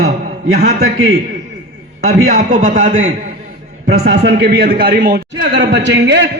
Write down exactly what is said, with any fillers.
यहाँ तक कि अभी आपको बता दें प्रशासन के भी अधिकारी मौजूद, अगर बचेंगे